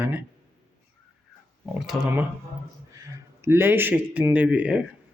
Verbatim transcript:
Yani ortalama L şeklinde bir ev.